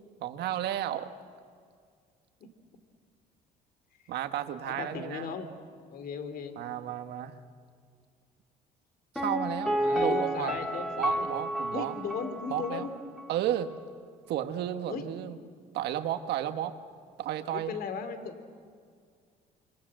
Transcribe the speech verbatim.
สองเท่าแล้วมาตาสุดท้ายแล้วนี่นะโอเคโอเคมามามาเข้ามาแล้วโดนลงมาบล็อกบล็อกบล็อกโดนบล็อกแล้วเออสวนคืนสวนคืนต่อยแล้วบล็อกต่อยแล้วบล็อกต่อยต่อยเป็นไรวะ